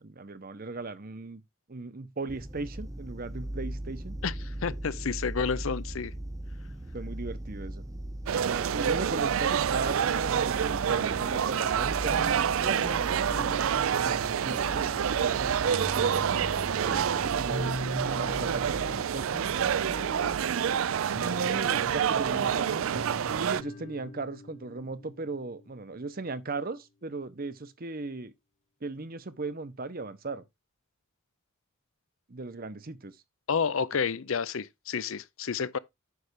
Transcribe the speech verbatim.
A mi hermano le regalaron un, un, un Polystation en lugar de un PlayStation. Sí sé cuáles son, sí. Fue muy divertido eso. Ellos tenían carros control remoto, pero bueno, no, ellos tenían carros, pero de esos que el niño se puede montar y avanzar. De los grandecitos. Oh, ok, ya sí, sí, sí, sí sé cuál.